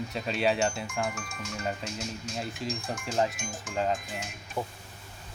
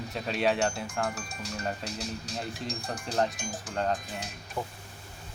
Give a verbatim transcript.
चकड़िया जाते हैं, सांस उसको फूलने लगता है, इसीलिए सबसे लास्ट में उसको लगाते हैं।